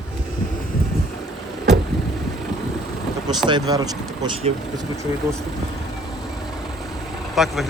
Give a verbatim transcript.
Також з цієї дверочки також є безключовий доступ. Так виглядає.